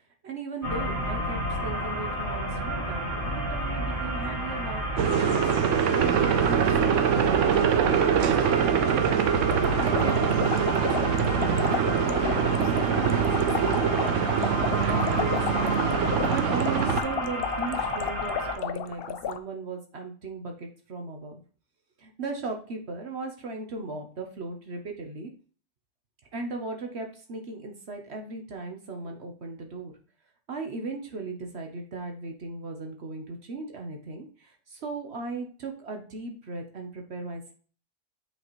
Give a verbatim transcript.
And even though I kept thinking it might slow down, it only became heavier now. My eraser made huge footprints falling like someone was emptying buckets from above. The shopkeeper was trying to mop the floor repeatedly, and the water kept sneaking inside every time someone opened the door. I eventually decided that waiting wasn't going to change anything, so I took a deep breath and prepared myself